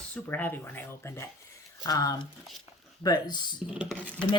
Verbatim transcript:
super heavy when I opened it. Um, but the